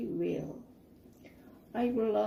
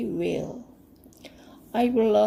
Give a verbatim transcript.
will. I will